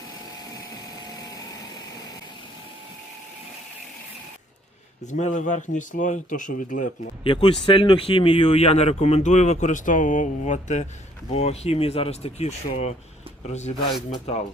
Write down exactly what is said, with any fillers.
Змили верхній слой, то що відлипло. Якусь сильну хімію я не рекомендую використовувати, бо хімії зараз такі, що роз'їдають метал.